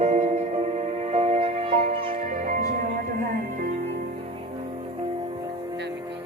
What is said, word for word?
Tuhan.